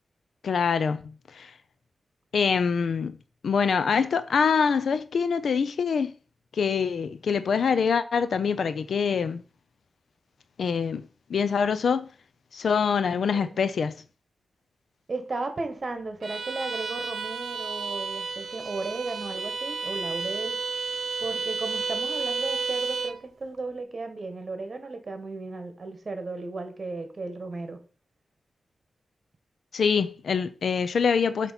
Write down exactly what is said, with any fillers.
Claro. Em, bueno, a esto, ah, ¿sabes qué? No te dije que, que le podés agregar también para que quede eh, bien sabroso, son algunas especias. Estaba pensando, ¿será que le agrego romero y especie orégano, algo así? O laurel. Porque como estamos hablando de cerdo, creo que estos dos le quedan bien. El orégano le queda muy bien al, al cerdo, al igual que, que el romero. Sí, el, eh, yo le había puesto